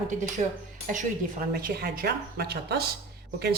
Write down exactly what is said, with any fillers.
تدير شو شو يديفرن ماشي حاجه ما تشطش وكان